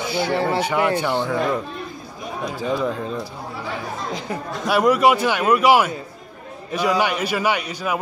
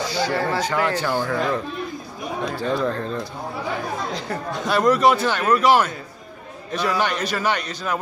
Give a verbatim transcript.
Shit, chow chow here, look. That jazz right here, look. Alright, where we going tonight? Where we going? It's your uh, night, it's your night, it's your night.